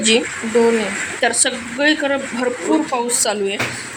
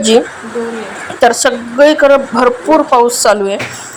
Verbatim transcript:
जी तर सगळीकडे भरपूर पाऊस चालू आहे